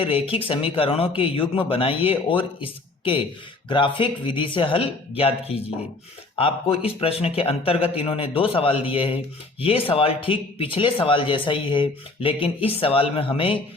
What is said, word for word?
रेखिक समीकरणों के युग्म बनाइए और इसके ग्राफिक विधि से हल ज्ञात कीजिए। आपको इस प्रश्न के अंतर्गत इन्होंने दो सवाल दिए हैं। ये सवाल ठीक पिछले सवाल जैसा ही है, लेकिन इस सवाल में हमें